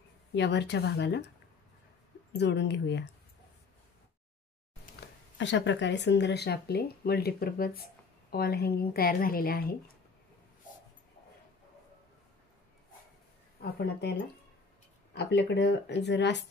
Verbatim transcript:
या वरच्या भागाला जोडून घेऊया। अशा प्रकारे सुंदर असे आपले मल्टीपर्पज वॉल हँगिंग तयार झालेले आहे। आपण आता याला आपल्याकडे जर